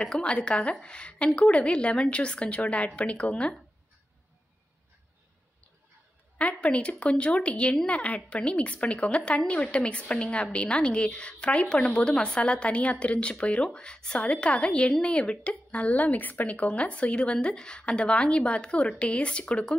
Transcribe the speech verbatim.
இருக்கும் அதுக்காக. அண்ட் கூடவே லெமன் ஜூஸ் கொஞ்சோண்டு ஆட் பண்ணிக்கோங்க. ஆட் பண்ணிவிட்டு கொஞ்சோண்டு எண்ணெய் ஆட் பண்ணி மிக்ஸ் பண்ணிக்கோங்க. தண்ணி விட்டு மிக்ஸ் பண்ணிங்க அப்படின்னா நீங்கள் ஃப்ரை பண்ணும்போது மசாலா தனியாக திரிஞ்சு போயிடும். ஸோ அதுக்காக எண்ணெயை விட்டு நல்லா மிக்ஸ் பண்ணிக்கோங்க. ஸோ இது வந்து அந்த வாங்கிபாத்துக்கு ஒரு டேஸ்ட் கொடுக்கும்.